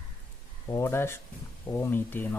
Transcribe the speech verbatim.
O dash O meet ചെയ്യുന്നു.